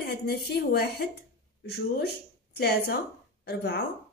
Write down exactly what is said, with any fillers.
عندنا فيه واحد جوج ثلاثة أربعة